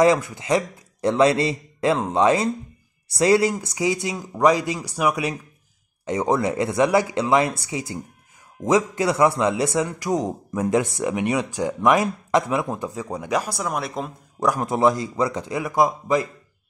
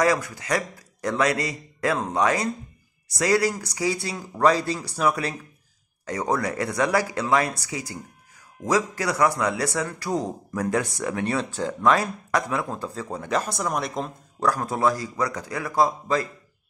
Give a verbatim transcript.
هي مش بتحب اللاين ايه؟ انلاين سيلينج سكيتنج رايدنج سنوركلينج. ايوه قلنا يتزلج انلاين سكيتنج. وبكده خلصنا lesson two من درس من يونت تسعة. اتمنى لكم التوفيق والنجاح والسلام عليكم ورحمه الله وبركاته. الى اللقاء. باي.